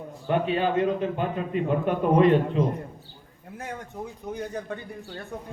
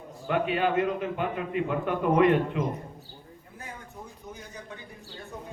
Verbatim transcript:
બાકી આ વેરો તમે પાછળથી ભરતા તો હોય જ છો. એમને હવે ચોવીસ ચોવીસ હજાર ભરી દઈશું.